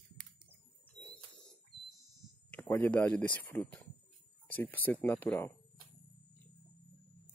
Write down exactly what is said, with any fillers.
A qualidade desse fruto, cem por cento natural.